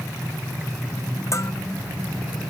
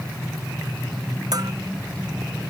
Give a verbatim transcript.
(no speech)